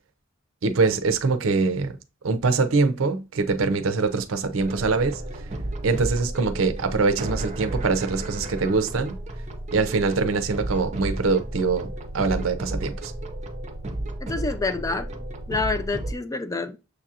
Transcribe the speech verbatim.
Y pues es como que un pasatiempo que te permite hacer otros pasatiempos a la vez. Y entonces es como que aprovechas más el tiempo para hacer las cosas que te gustan y al final termina siendo como muy productivo hablando de pasatiempos. Eso sí es verdad. La verdad sí es verdad.